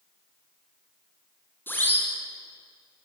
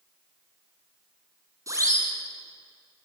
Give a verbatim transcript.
(no speech)